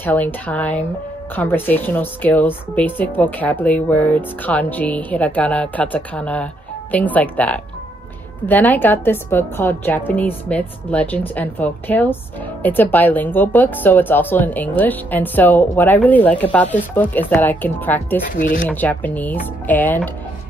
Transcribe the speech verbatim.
telling time, conversational skills, basic vocabulary words, kanji, hiragana, katakana, things like that. Then I got this book called Japanese Myths, Legends, and Folktales. It's a bilingual book, so it's also in English. And so what I really like about this book is that I can practice reading in Japanese and